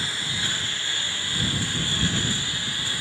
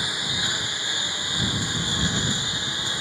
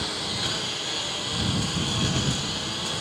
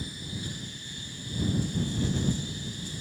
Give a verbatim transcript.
(no speech)